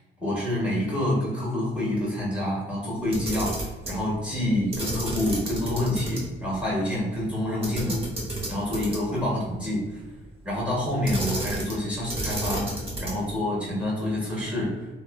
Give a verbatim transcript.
我是每一个跟客户的会议都参加，然后做会议纪要，然后记跟客户跟踪的问题，然后发邮件跟踪任务进度，然后做一个汇报和统计。然后到后面我开始做一些消息开发，然后做前端做一些测试，